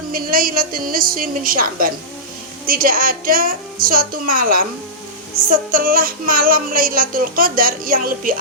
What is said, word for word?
min lailatin nisfi min Sya'ban. Tidak ada suatu malam setelah malam Lailatul Qadar yang lebih